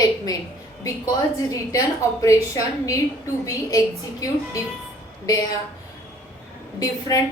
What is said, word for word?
statement because return operation need to be executed dif- different